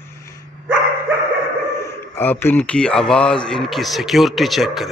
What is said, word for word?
आप इनकी आवाज़, इनकी सिक्योरिटी चेक करें।